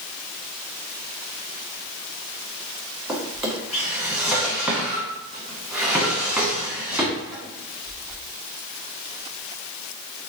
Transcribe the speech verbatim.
(no speech)